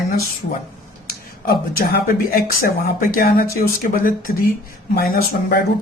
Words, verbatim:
Minus one. अब जहां पे भी x है वहां पे क्या आना चाहिए, उसके बदले three minus one by root